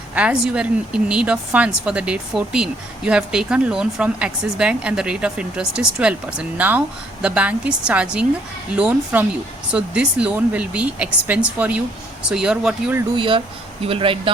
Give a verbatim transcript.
As you were in, in need of funds for the date fourteen, you have taken loan from Axis Bank and the rate of interest is twelve percent. Now the bank is charging loan from you. So this loan will be expense for you. So here what you will do here, you will write down